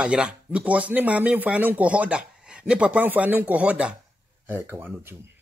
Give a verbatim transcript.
ayra because ne maame mfa ne nko hoda ne papa mfa ne nko hoda eh ka wano tum